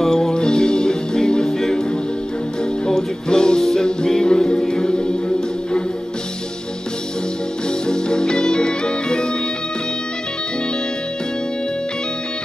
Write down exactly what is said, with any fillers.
I wanna do is be with you, hold you close and be with you.